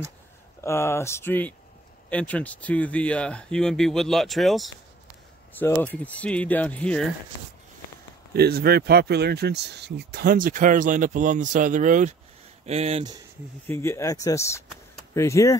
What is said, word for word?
uh, street entrance to the uh, U M B Woodlot Trails. So if you can see down here, it is a very popular entrance. Tons of cars lined up along the side of the road, and you can get access right here.